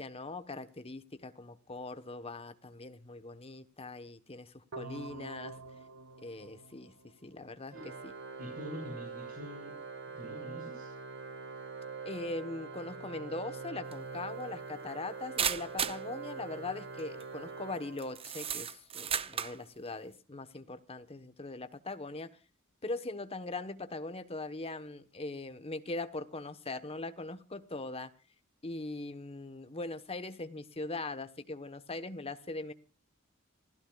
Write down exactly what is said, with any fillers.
¿no? Característica como Córdoba, también es muy bonita y tiene sus colinas. Eh, sí, sí, sí, la verdad es que sí. ¿Y todo lo que me has dicho, tú lo conoces? Em, conozco Mendoza, el Aconcagua, las cataratas. De la Patagonia, la verdad es que conozco Bariloche, que es eh, una de las ciudades más importantes dentro de la Patagonia, pero siendo tan grande Patagonia todavía mm, eh, me queda por conocer, no la conozco toda. Y mm, Buenos Aires es mi ciudad, así que Buenos Aires me la sé de